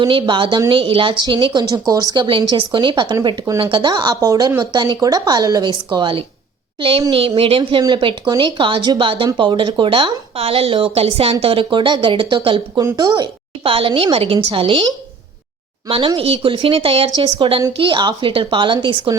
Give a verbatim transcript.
బాదంని ఇలాచీని కొంచెం కోర్స్గా బ్లెండ్ చేసుకొని పక్కన పెట్టుకున్నాం కదా, ఆ పౌడర్ మొత్తాన్ని కూడా పాలలో వేసుకోవాలి. ఫ్లేమ్ని మీడియం ఫ్లేమ్లో పెట్టుకొని కాజు బాదం పౌడర్ కూడా పాలల్లో కలిసేంత వరకు కూడా గరిటతో కలుపుకుంటూ ఈ పాలని మరిగించాలి. మనం ఈ కుల్ఫీని తయారు చేసుకోవడానికి హాఫ్ లీటర్ పాలను తీసుకున్నాం.